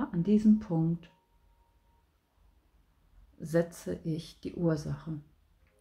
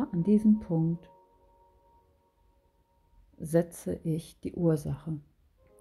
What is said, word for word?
An diesem Punkt setze ich die Ursache.